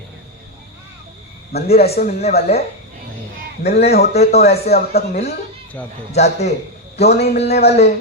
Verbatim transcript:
मंदिर ऐसे मिलने वाले नहीं। मिलने होते तो ऐसे अब तक मिल जाते, जाते। क्यों नहीं मिलने वाले?